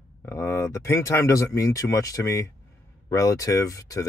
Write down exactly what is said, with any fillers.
Uh, the ping time doesn't mean too much to me relative to